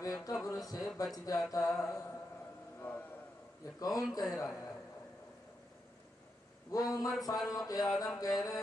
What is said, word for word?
कब्र से बच जाता। ये कौन कह रहा है? वो उमर फारूक आजम कह रहे